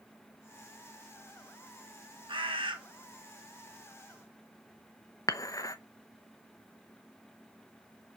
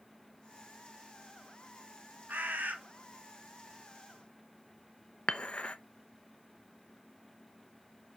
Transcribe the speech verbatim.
(no speech)